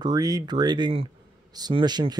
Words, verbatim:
greed rating submission